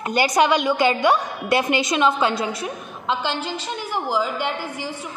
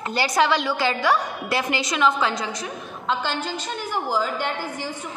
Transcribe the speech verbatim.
Let's have a look at the definition of conjunction. A conjunction is a word that is used to